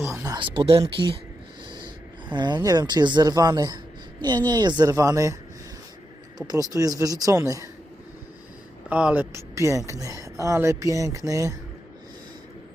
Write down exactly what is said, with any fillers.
na spodenki. Nie wiem, czy jest zerwany. Nie, nie jest zerwany. Po prostu jest wyrzucony. Ale piękny, ale piękny.